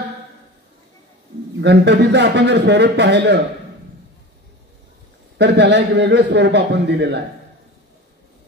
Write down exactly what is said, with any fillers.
गणपतीचं आपण जर स्वरूप पाहिलं तर त्याला एक वेगळं स्वरूप आपण दिलेलं आहे.